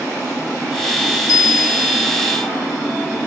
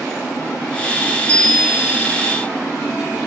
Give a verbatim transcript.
(no speech)